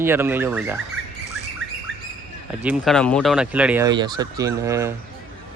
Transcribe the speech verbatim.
અહીંયા રમે જો બધા જીમખાના મોટા મોટા ખેલાડી આવી જાય, સચિન હે